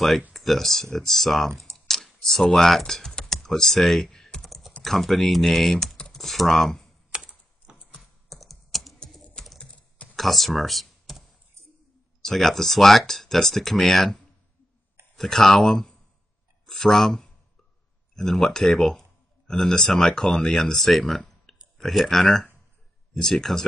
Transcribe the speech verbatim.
like this. It's um, select, let's say, company name from customers. So I got the select, that's the command, the column, from, and then what table, and then the semicolon, the end of the statement. If I hit enter, you see it comes